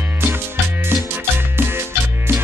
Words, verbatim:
(no speech)